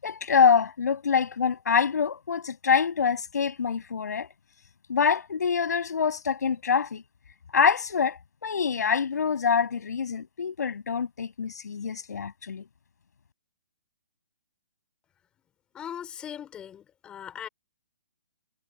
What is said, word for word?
It uh, looked like one eyebrow was trying to escape my forehead, while the others was stuck in traffic. I swear, my eyebrows are the reason people don't take me seriously actually. Uh, same thing. Uh,